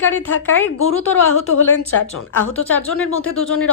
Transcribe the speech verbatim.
চিৎকারে ধাক্কায় গুরুতর আহত হলেন চারজন। আহত চারজনের মধ্যে দুজনের